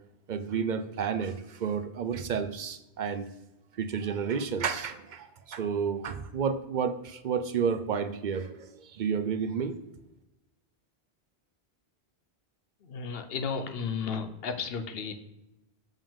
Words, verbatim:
a greener planet for ourselves and future generations. So, what what what's your point here? Do you agree with me? Mm, you know, mm, absolutely.